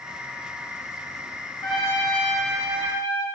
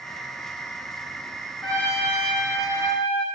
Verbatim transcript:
(no speech)